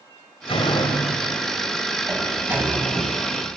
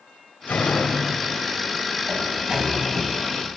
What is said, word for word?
(no speech)